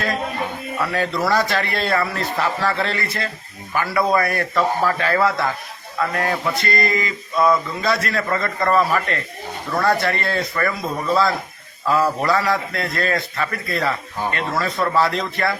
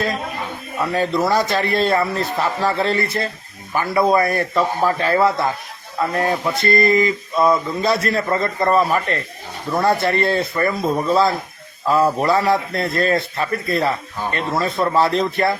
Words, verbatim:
અને દ્રોણાચાર્યએ આમની સ્થાપના કરેલી છે. પાંડવો અહીં તપ માટે આવ્યા હતા અને પછી ગંગાજીને પ્રગટ કરવા માટે દ્રોણાચાર્યએ સ્વયંભૂ ભગવાન ભોળાનાથને જે સ્થાપિત કર્યા એ દ્રોણેશ્વર મહાદેવ થયા.